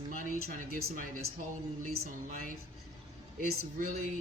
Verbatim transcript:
money, trying to give somebody this whole new lease on life. It's really